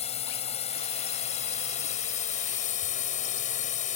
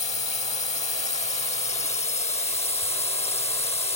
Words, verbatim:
(no speech)